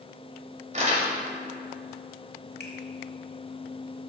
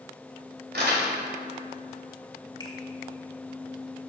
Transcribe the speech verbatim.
(no speech)